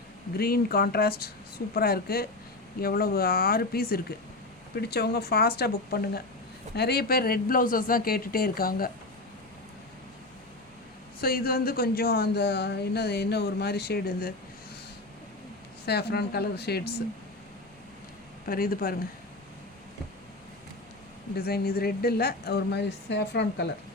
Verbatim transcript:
Green contrast சூப்பராக இருக்குது. எவ்வளவு ஆறு பீஸ் இருக்குது. பிடிச்சவங்க ஃபாஸ்ட்டாக புக் பண்ணுங்கள். நிறைய பேர் ரெட் ப்ளவுசஸ் தான் கேட்டுகிட்டே இருக்காங்க. ஸோ இது வந்து கொஞ்சம் அந்த என்ன என்ன ஒரு மாதிரி ஷேடு, இந்த சாஃப்ரான் கலர் ஷேட்ஸு பாரு. இது பாருங்கள் டிசைன், இது ரெட் இல்லை, ஒரு மாதிரி சாஃப்ரான் கலர்.